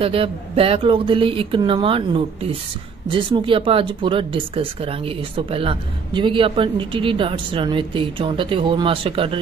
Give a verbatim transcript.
ਗਿਆ ਬੈਕਲੌਗ ਦੇ ਲਈ ਇੱਕ ਨਵਾਂ ਨੋਟਿਸ ਜਿਸ ਨੂੰ ਕਿ ਆਪਾਂ ਅੱਜ ਪੂਰਾ ਡਿਸਕਸ ਕਰਾਂਗੇ। ਇਸ ਤੋਂ ਪਹਿਲਾਂ ਜਿਵੇਂ ਕਿ ਆਪਾਂ ਟੀ ਡੀ ਡਾਟਸ ਨਾਨਵੇਂ ਤੇਈ ਚੌਂਹਠ ਅਤੇ ਹੋਰ ਮਾਸਟਰ ਕਾਰਡ